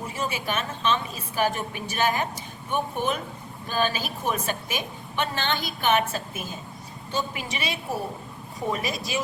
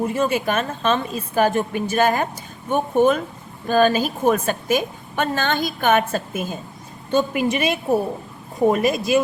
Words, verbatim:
दूरियों के कारण हम इसका जो पिंजरा है वो खोल नहीं खोल सकते और ना ही काट सकते हैं। तो पिंजरे को खोले जे